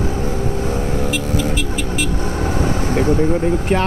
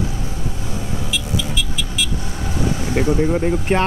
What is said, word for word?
देखो देखो देखो क्या